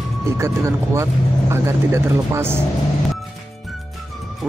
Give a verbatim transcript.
Ikat dengan kuat agar tidak terlepas.